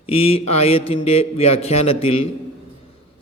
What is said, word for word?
ഈ ആയത്തിൻ്റെ വ്യാഖ്യാനത്തിൽ